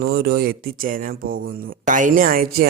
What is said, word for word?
നൂറ് രൂപ എത്തിച്ചേരാൻ പോകുന്നു. കഴിഞ്ഞ ആഴ്ച